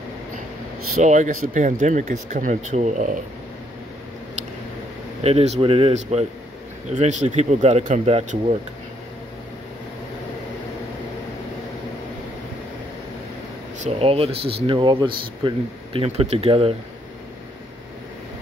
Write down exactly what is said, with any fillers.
So I guess the pandemic is coming to, uh, it is what it is, but eventually people got to come back to work. So all of this is new, all of this is putting, being put together.